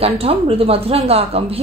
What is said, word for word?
కంఠం మృదు మధురంగా గంభీర